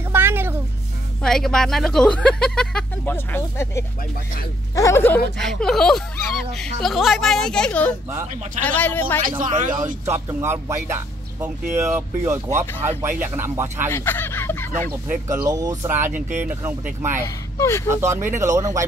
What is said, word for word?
các bạn này luôn vậy các bạn này nó cũ bó sao bay bó sao nó cũ nó cũ nó cũ hay bay cái cũ hay bay lên bay rồi chọc trong ngon bay đã phong tia pi rồi quá hai bay lại cái nằm bó sao không có phết cả lô xa trên kia nó không có thể mai toàn mấy cái lô nó bay